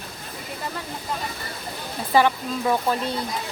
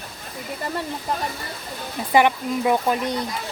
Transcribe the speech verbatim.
Hindi ka man, masarap yung broccoli.